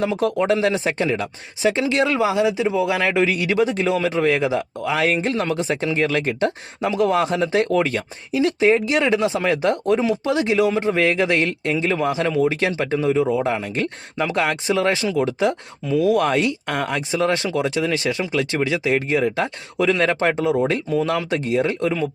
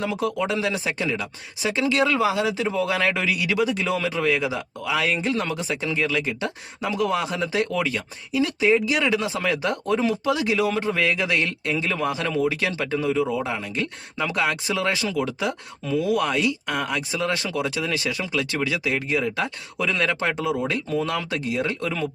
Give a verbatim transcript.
നമുക്ക് ഉടൻ തന്നെ സെക്കൻഡ് ഇടാം. സെക്കൻഡ് ഗിയറിൽ വാഹനത്തിന് പോകാനായിട്ട് ഒരു ഇരുപത് കിലോമീറ്റർ വേഗത ആയെങ്കിൽ നമുക്ക് സെക്കൻഡ് ഗിയറിലേക്ക് ഇട്ട് നമുക്ക് വാഹനത്തെ ഓടിക്കാം. ഇനി തേർഡ് ഗിയർ ഇടുന്ന സമയത്ത് ഒരു മുപ്പത് കിലോമീറ്റർ വേഗതയിൽ എങ്കിലും വാഹനം ഓടിക്കാൻ പറ്റുന്ന ഒരു റോഡാണെങ്കിൽ നമുക്ക് ആക്സിലറേഷൻ കൊടുത്ത് മൂവായി ആക്സിലറേഷൻ കുറച്ചതിന് ശേഷം ക്ലച്ച് പിടിച്ച് തേർഡ് ഗിയർ ഇട്ടാൽ ഒരു നിരപ്പായിട്ടുള്ള റോഡിൽ മൂന്നാമത്തെ ഗിയറിൽ ഒരു